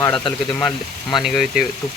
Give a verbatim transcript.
माढा तालुक्यातील माल माणेगाव येथे तुफ